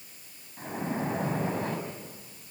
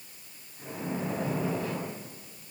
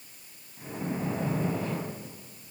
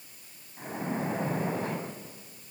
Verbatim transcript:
(no speech)